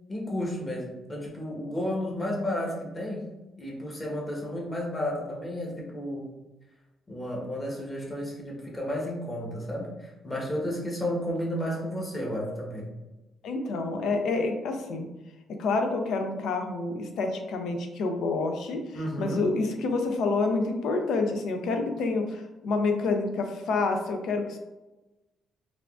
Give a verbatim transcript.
em custo mesmo. Então, tipo, o Gol é um dos mais baratos que tem, e por ser uma versão muito mais barata também, é tipo uma, uma das sugestões que tipo, fica mais em conta, sabe? Mas tem outras que são combinam mais com você, eu acho também. Então, é, é assim, é claro que eu quero um carro esteticamente que eu goste, mas o- Uhum. isso que você falou é muito importante, assim, eu quero que tenha uma mecânica fácil, eu quero que